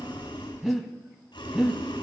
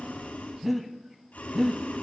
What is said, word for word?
(no speech)